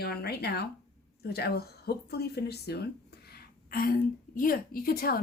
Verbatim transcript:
on right now, which I will hopefully finish soon. And yeah, you could tell